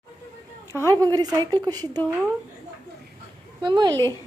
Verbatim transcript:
ಆರು ಬಂಗಾರಿ ಸೈಕಲ್ ಖುಷಿದ್ದು ಮೆಮ್ಮು ಎಲ್ಲಿ